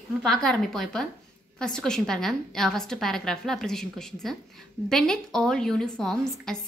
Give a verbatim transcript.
நம்ம பார்க்க ஆரம்பிப்போம். இப்போ ஃபர்ஸ்ட் கொஸ்டின் பாருங்க. First பேராகிராஃபில் appreciation questions. Beneath all uniforms, a